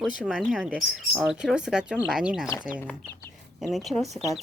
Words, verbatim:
예쁘시만 해요. 근데 어, 키로수가 좀 많이 나가죠. 얘는 얘는 키로수가